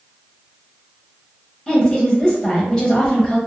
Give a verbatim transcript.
Hence, it is this style which is often called